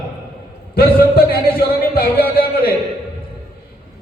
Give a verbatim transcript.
तर संत ज्ञानेश्वरांनी दहाव्या अध्यायामध्ये